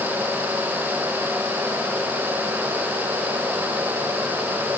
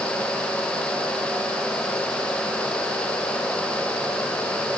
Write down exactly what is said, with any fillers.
(no speech)